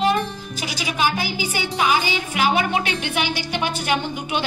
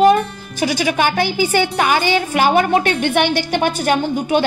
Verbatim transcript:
ছোট ছোট কাটাই পিসে তারের ফ্লাওয়ার মোটিভ ডিজাইন দেখতে পাচ্ছ, যেমন দুটো